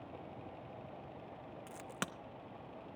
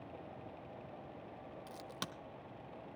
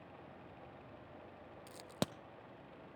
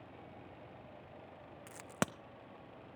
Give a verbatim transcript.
(no speech)